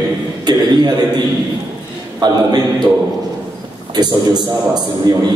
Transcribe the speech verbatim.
que venía de ti al momento que sollozabas en mi oído.